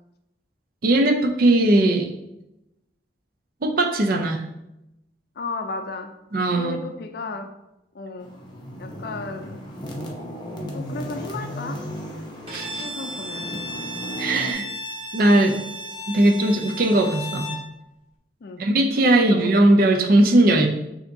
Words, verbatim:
이엔에프피 꽃밭이잖아. 아, 맞아. 어, 이엔에프피가, 어, 약간, 뭐, 그래서 심할까? 항상 보면. 나 되게 좀 웃긴 거 봤어. 응. 엠비티아이 유형별 정신열